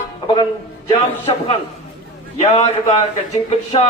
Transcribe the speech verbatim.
Abakan jam syapkan ya kita kecing periksa